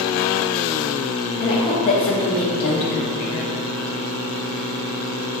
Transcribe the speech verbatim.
And I hope that's something they've done to prepare.